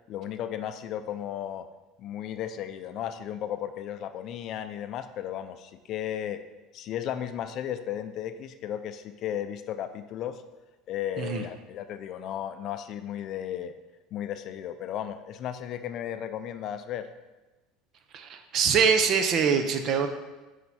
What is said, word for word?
Lo único que no ha sido como muy de seguido, ¿no? Ha sido un poco porque ellos la ponían y demás, pero vamos, sí que si es la misma serie, Expediente X, creo que sí que he visto capítulos. Eh, uh-huh. ya, ya te digo, no, no así muy de, muy de seguido, pero vamos, ¿es una serie que me recomiendas ver? Sí, sí, sí, si te,